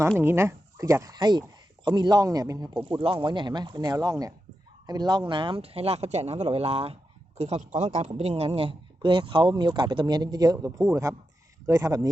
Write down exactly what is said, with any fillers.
น้ำอย่างนี้นะคืออยากให้เขามีร่องเนี่ยเป็นผมขุดร่องไว้เนี่ยเห็นไหมเป็นแนวร่องเนี่ยให้เป็นร่องน้ำให้รากเขาแจกน้ำตลอดเวลาคือความต้องการผมเป็นอย่างนั้นไงเพื่อให้เขามีโอกาสเป็นตัวเมียได้เยอะตัวผู้นะครับเลยทำแบบนี้